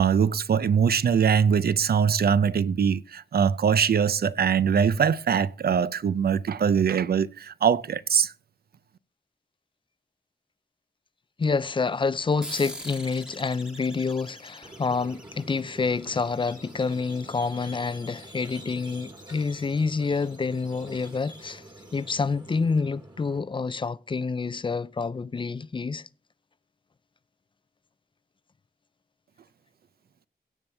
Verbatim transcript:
uh, looks for emotional language. It sounds dramatic. Be uh, cautious and verify fact uh, through multiple reliable outlets. Yes, uh, also check image and videos. Um, deepfakes are uh, becoming common and editing is easier than ever. If something look too uh, shocking, is uh, probably is.